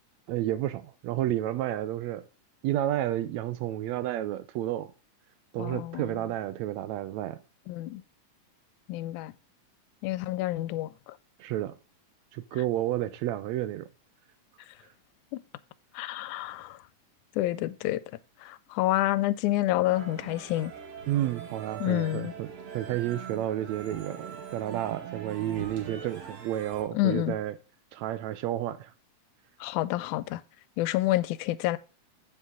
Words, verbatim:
呃，也不少，然后里面卖的都是一大袋子洋葱，一大袋子土豆，都是特别大哦，袋子、特别大袋子卖的。嗯，明白，因为他们家人多。是的，就搁我，我得吃两个月那种。对的，对的。好啊，那今天聊得很开心。嗯，好呀，很很嗯很很开心学到这些这个加拿大相关移民的一些政策，我也要回去嗯嗯，再查一查消化呀。好的好的，有什么问题可以再来。